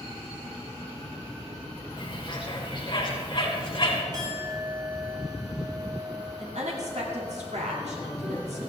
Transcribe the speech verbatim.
An unexpected scratch didn't